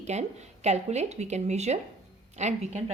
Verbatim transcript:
can calculate, we can measure, and we can